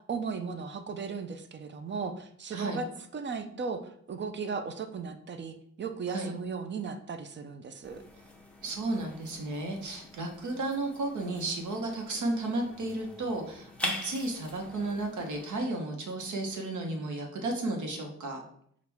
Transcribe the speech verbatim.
重いものを運べるんですけれども、脂肪がはい。少ないと動きが遅くなったり、よく休はい。むようになったりするんです。そうなんですね。ラクダのコブに脂肪がたくさん溜まっていると、暑い砂漠の中で体温を調整するのにも役立つのでしょうか？